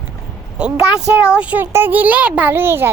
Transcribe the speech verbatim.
গাছের ওষুধটা দিলে ভালো হয়ে যাবে।